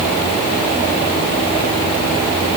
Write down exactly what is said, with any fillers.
(no speech)